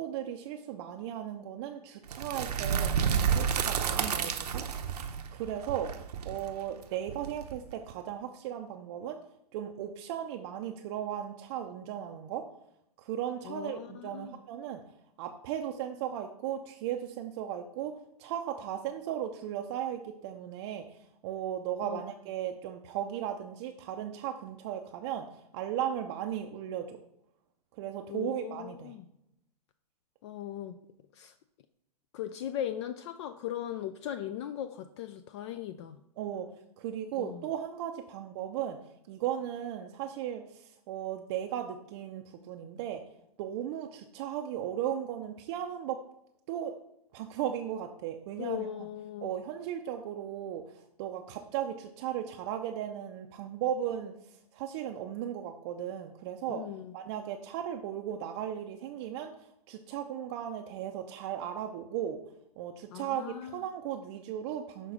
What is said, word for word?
친구들이 실수 많이 하는 거는 주차할 때 실수가 많이 나거든요. 그래서 어, 내가 생각했을 때 가장 확실한 방법은 좀 옵션이 많이 들어간 차 운전하는 거. 그런 차를 운전을 하면은 앞에도 센서가 있고 뒤에도 센서가 있고 차가 다 센서로 둘러싸여 있기 때문에 어, 너가 만약에 좀 벽이라든지 다른 차 근처에 가면 알람을 많이 울려줘. 그래서 도움이 많이 돼. 어, 그 집에 있는 차가 그런 옵션이 있는 것 같아서 다행이다. 어, 그리고 또 한 가지 방법은 이거는 사실 어, 내가 느낀 부분인데 너무 주차하기 어려운 거는 피하는 법도 방법인 것 같아. 왜냐하면 어, 어, 현실적으로 너가 갑자기 주차를 잘하게 되는 방법은 사실은 없는 것 같거든. 그래서 음, 만약에 차를 몰고 나갈 일이 생기면 주차 공간에 대해서 잘 알아보고 어, 주차하기 아, 편한 곳 위주로 방